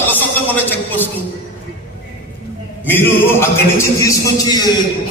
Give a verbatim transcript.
check post మీరు అక్కడి నుంచి తీసుకొచ్చి